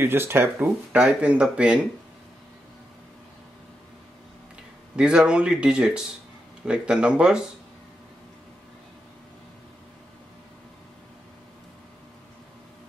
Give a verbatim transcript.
You just have to type in the pen. These are only digits, like the numbers.